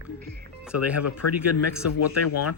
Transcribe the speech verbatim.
So they have a pretty good mix of what they want.